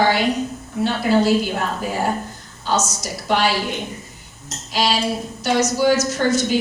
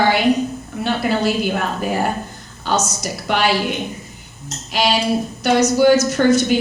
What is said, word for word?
Sorry, I'm not going to leave you out there. I'll stick by you. And those words proved to be